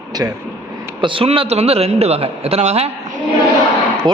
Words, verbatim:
சரி, இப்போ சுன்னத்து வந்து ரெண்டு வகை. எத்தனை வகை?